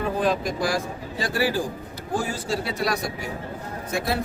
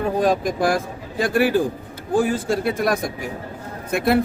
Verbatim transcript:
हो आपके पास या ग्रिड हो वो यूज़ करके चला सकते हैं। सेकंड